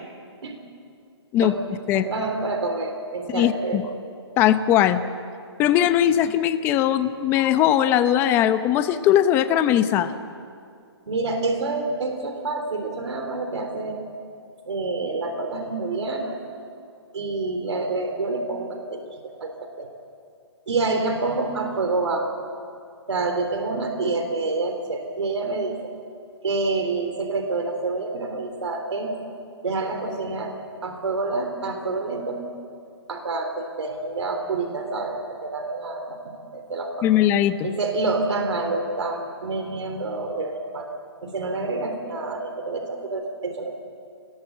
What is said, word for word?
No puede ser. Vamos para comer, exacto. Sí, tal cual. Pero mira, no, y sabes que me quedó, me dejó la duda de algo. ¿Cómo haces tú la cebolla caramelizada? Mira, eso es, eso es fácil, eso nada más lo que hace eh, la cortan en juliana y le agrego, yo le pongo mantequilla al sartén. Y ahí la pongo a fuego bajo. O sea, yo tengo una tía que ella es chef y ella me dice que el secreto de la cebolla caramelizada es dejarla cocinar a fuego, a fuego lento hasta que esté ya oscurita, ¿sabes? Que la mermeladito. Dice, lo, ajá, lo están meneando de vez en cuando. Dice, no le agregas nada, dice, le echas todo eso.